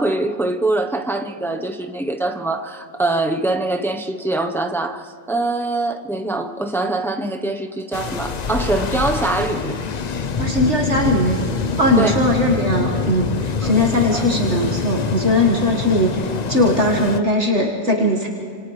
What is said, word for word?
回回顾了看他那个就是那个叫什么呃一个那个电视剧，我想想，呃，等一下，我想想他那个电视剧叫什么？哦，《神雕侠侣》。哦，《神雕侠侣》。哦，你说到这边啊，嗯，《神雕侠侣》确实蛮不错。我觉得你说到这里，就我到时候应该是再给你猜。